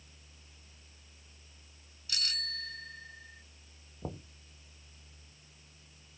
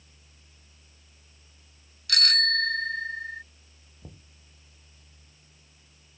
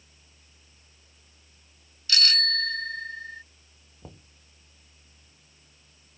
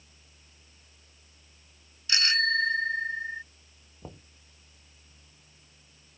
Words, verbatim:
(no speech)